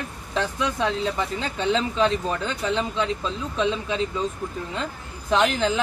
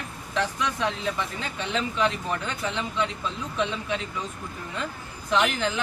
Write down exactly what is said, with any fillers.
டஸ்லர் சாரியில பாத்தீங்கன்னா கல்லம்காரி பார்டர், கல்லம்காரி பல்லு, கல்லம்காரி பிளவுஸ் கொடுத்துருங்க. சாரி நல்லா